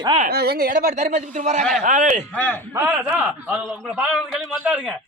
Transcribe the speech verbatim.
எங்க எடப்பாடி தரிமதி வராங்க. உங்களை பாக்க கேள்வி வந்தாருங்க.